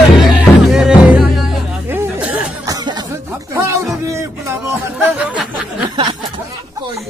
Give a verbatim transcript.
How do you